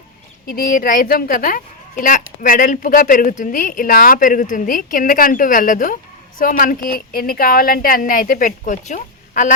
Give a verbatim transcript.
ఇది రైజం కదా, ఇలా వెడల్పుగా పెరుగుతుంది, ఇలా పెరుగుతుంది, కిందకంటూ వెళ్ళదు. సో మనకి ఎన్ని కావాలంటే అన్నీ అయితే పెట్టుకోవచ్చు. అలా